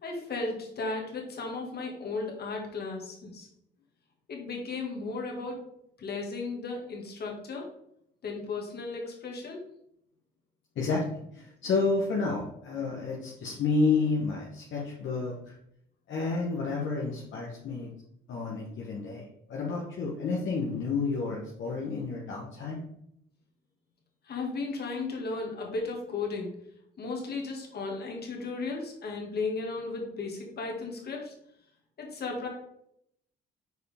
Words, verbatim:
I felt that with some of my old art classes. It became more about pleasing the instructor than personal expression. Exactly. So for now, uh, it's just me, my sketchbook, and whatever inspires me on a given day. What about you? Anything new you're exploring in your downtime? I have been trying to learn a bit of coding, mostly just online tutorials and playing around with basic Python scripts. It's surprising.